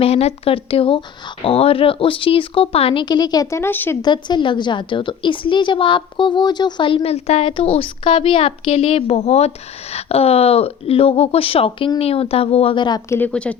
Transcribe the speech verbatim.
मेहनत करते हो और उस चीज़ को पाने के लिए कहते हैं ना शिद्दत से लग जाते हो, तो इसलिए जब आपको वो जो फल मिलता है तो उसका भी आपके लिए बहुत आ, लोगों को शॉकिंग नहीं होता वो अगर आपके लिए कुछ